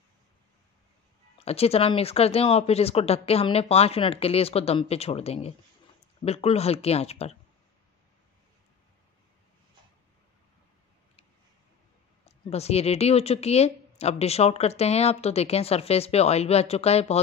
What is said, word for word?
अच्छी तरह मिक्स कर दें और फिर इसको ढक के हमने पाँच मिनट के लिए इसको दम पे छोड़ देंगे, बिल्कुल हल्की आंच पर। बस ये रेडी हो चुकी है। अब डिश आउट करते हैं। आप तो देखें सरफेस पे ऑयल भी आ चुका है, बहुत